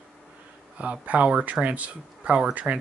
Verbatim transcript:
uh, power trans power trans